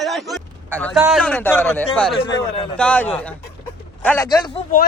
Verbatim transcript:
താജ് എന്താ പറയാ താജ് അല്ല ഗൾഫ് പോയ